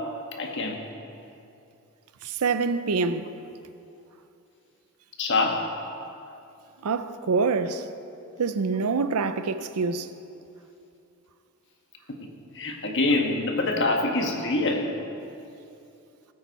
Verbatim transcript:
I can. seven p.m. Sharp? Of course. There's no traffic excuse. Again, but the traffic is real.